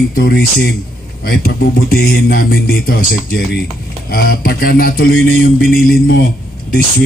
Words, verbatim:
tourism ay pagbubutihin namin dito, Sec Jerry. Uh, pagka natuloy na yung binilin mo this week,